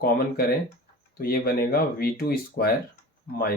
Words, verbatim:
common करें तो ये बनेगा वी टू स्क्वायर माइनस